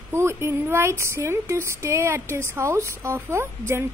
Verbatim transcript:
who invites him to stay at his house of a Gentile.